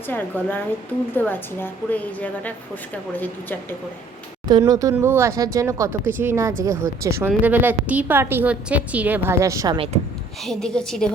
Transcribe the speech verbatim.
আর গলা আমি তুলতে পারছি না, পুরো এই জায়গাটা ফোসকা পড়েছে দু চারটে করে। তো নতুন বউ আসার জন্য কত কিছুই না আজকে হচ্ছে। সন্ধেবেলায় টি পার্টি হচ্ছে চিড়ে ভাজার সমেত। এদিকে চিড়ে